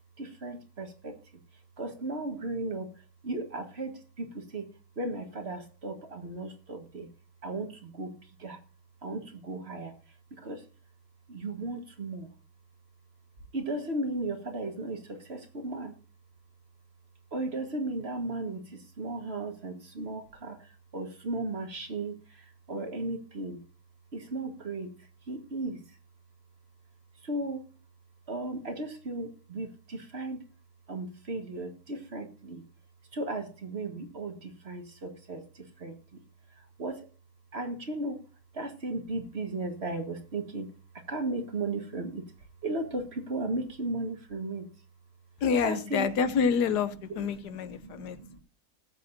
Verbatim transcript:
different perspective. Because now growing up, you I've heard people say, when my father stop, I will not stop there. I want to go bigger, I want to go higher because you want more. It doesn't mean your father is not a successful man, or it doesn't mean that man with his small house and small car or small machine or anything is not great. He is. So um, I just feel we've defined um, failure differently, so as the way we all define success differently. What and you know that same big business that I was thinking I can't make money from it. A lot of people are making money from it. That Yes, there are same definitely a lot of people making money from it.